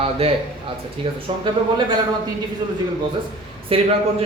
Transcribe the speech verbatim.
দেয়। আচ্ছা ঠিক আছে, সংক্ষেপে বললে মেলাটোমা তিনটি ফিজিওলজিক্যাল প্রসেস। সেরিব্রাল